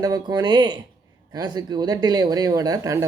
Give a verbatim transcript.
அந்த பக்கோனே காசுக்கு உதட்டிலே ஒரே வாடா தாண்டவம்.